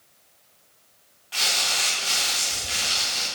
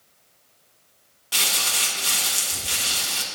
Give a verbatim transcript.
(no speech)